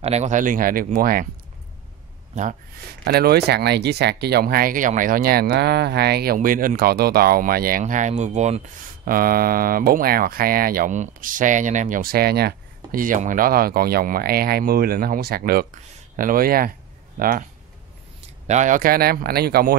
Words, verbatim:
anh em có thể liên hệ được mua hàng. Đó, anh em lưu ý sạc này chỉ sạc cái dòng hai cái dòng này thôi nha, nó hai cái dòng pin Incol Total mà dạng hai mươi vôn uh, bốn A hoặc hai A dòng xe nha anh em, dòng xe nha, chỉ dòng hàng đó thôi, còn dòng mà E hai mươi là nó không có sạc được, nên lưu ý nha. Đó rồi, ok anh em, anh em nhu cầu mua